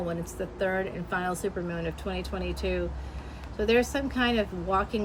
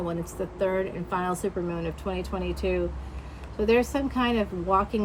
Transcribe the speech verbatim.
when it's the third and final supermoon of twenty twenty-two. So there's some kind of walking